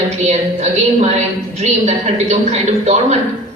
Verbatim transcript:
And again, my dream that had become kind of dormant